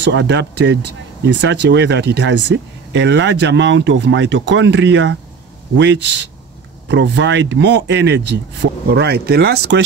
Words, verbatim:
also adapted in such a way that it has a large amount of mitochondria which provide more energy for. All right, the last question